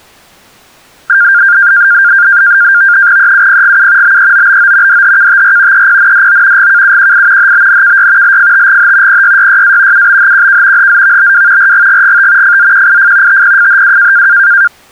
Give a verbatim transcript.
(no speech)